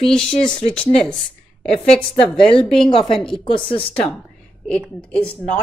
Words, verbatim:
species richness affects the well-being of an ecosystem, it is not